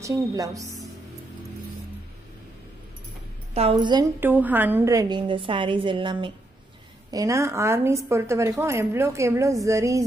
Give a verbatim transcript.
blouse. twelve hundred இந்த sarees எல்லாமே. ஏனா ஆர்னிஸ் பொறுத்த வரைக்கும் எவ்வளோக்கு எவ்வளோ ஜரி